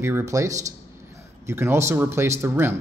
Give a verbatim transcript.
be replaced. You can also replace the rim.